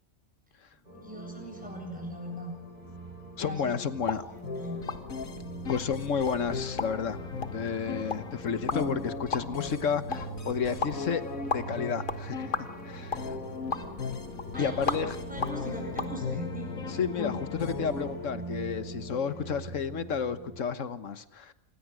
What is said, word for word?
Y dos son mis favoritas, la verdad. Son buenas, son buenas. Pues son muy buenas, la verdad. Te, te felicito porque escuchas música, podría decirse, de calidad. Y aparte... Sí, mira, justo es lo que te iba a preguntar, que si solo escuchabas heavy metal o escuchabas algo más.